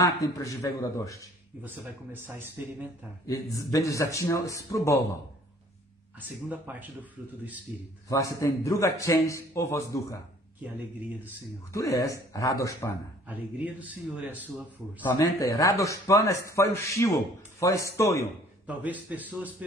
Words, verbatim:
temperażywego radości. E você vai começar a experimentar. Będziesz zaczynał spróbował. A segunda parte do fruto do Espírito. Właśnie ten druga część owoc ducha. Que é a alegria do Senhor. Który jest radość Pana. A alegria do Senhor é a sua força. Pamiętaj, radość Pana jest twoją siłą, twoją stoją. Talvez pessoas